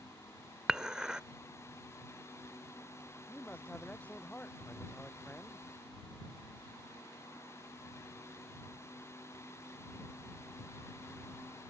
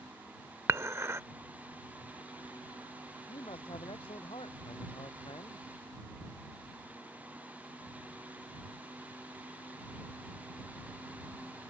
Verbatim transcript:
You must have an excellent heart, my metallic friend.